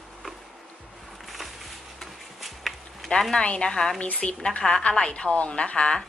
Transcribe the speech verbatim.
ด้านในนะคะมีซิปนะคะอะไหล่ทองนะคะ